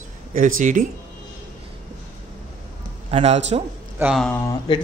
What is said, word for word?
L C D, and also uh, let